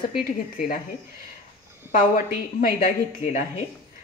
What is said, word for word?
पीठ घेतलेलं आहे, पाव वाटी मैदा घेतलेला आहे